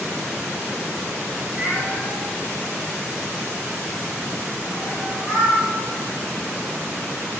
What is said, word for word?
(no speech)